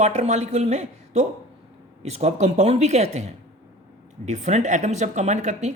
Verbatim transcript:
Water molecule में, तो इसको आप कंपाउंड भी कहते हैं। डिफरेंट एटम्स जब कंबाइन करते हैं